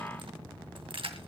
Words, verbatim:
(no speech)